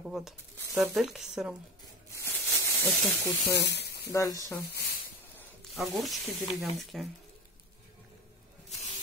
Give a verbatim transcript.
Вот сардельки с сыром. Очень вкусные. Дальше огурчики деревенские.